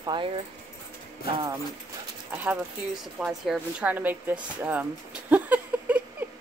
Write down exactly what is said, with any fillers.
fire. Um, I have a few supplies here. I've been trying to make this um,